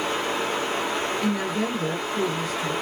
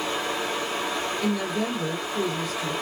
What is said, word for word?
In November previous to the